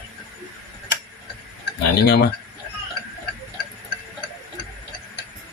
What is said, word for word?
Nah, ini mama.